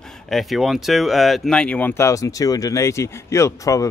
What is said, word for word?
if you want to. uh, ninety-one thousand two hundred eighty, you'll probably